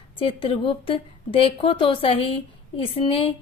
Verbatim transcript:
चित्रगुप्त, देखो तो सही, इसने